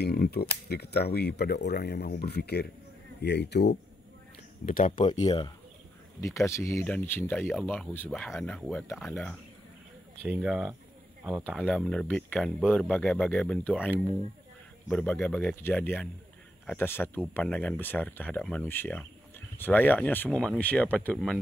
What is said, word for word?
untuk diketahui pada orang yang mahu berfikir, iaitu betapa ia dikasihi dan dicintai Allah Subhanahu wa taala, sehingga Allah Taala menerbitkan berbagai-bagai bentuk ilmu, berbagai-bagai kejadian atas satu pandangan besar terhadap manusia. Selayaknya semua manusia patut